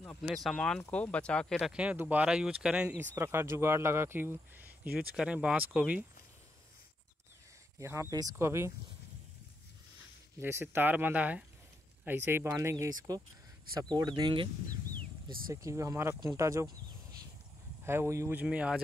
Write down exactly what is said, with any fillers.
अपने सामान को बचा के रखें, दोबारा यूज करें, इस प्रकार जुगाड़ लगा के यूज करें। बांस को भी यहाँ पे इसको अभी जैसे तार बंधा है ऐसे ही बांधेंगे, इसको सपोर्ट देंगे जिससे कि हमारा खूंटा जो है वो यूज में आ जाए।